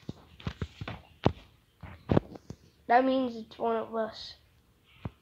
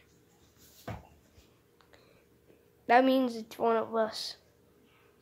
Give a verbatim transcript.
That means it's one of us.